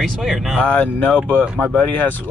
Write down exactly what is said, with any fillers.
Raceway or not? Uh, no, but my buddy has